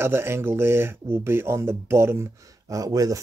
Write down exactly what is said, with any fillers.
other angle there will be on the bottom uh, where the